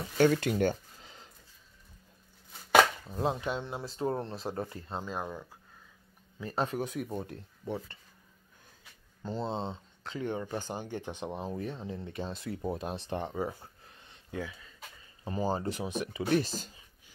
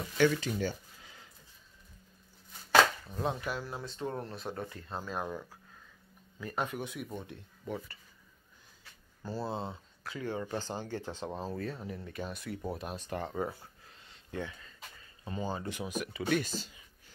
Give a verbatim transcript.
everything there. A long time now my storeroom is so dirty and me I work. Me have to go sweep out it, but I want to clear up and get us one way and then we can sweep out and start work. Yeah. I want to do something to this.